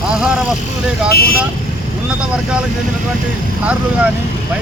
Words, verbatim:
ఆహార వస్తువులే కాకుండా ఉన్నత వర్గాలకు చెందినటువంటి కార్లు కానీ